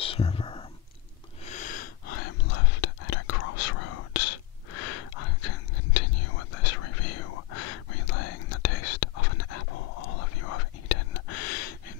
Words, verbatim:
Server, I am left at a crossroads. I can continue with this review, relaying the taste of an apple all of you have eaten in